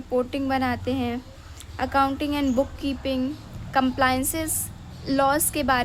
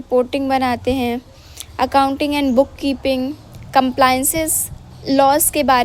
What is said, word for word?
reporting बनाते हैं, accounting and book keeping, compliances, laws के बारे